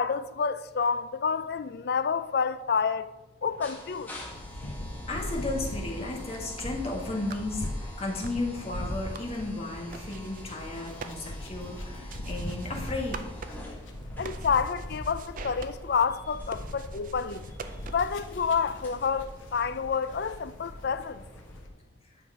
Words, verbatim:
Adults were strong because they never felt tired or confused. As adults, we realize that strength often means continuing forward even while feeling tired, insecure, and afraid. And childhood gave us the courage to ask for comfort openly, whether through a hug, kind word, or a simple presence.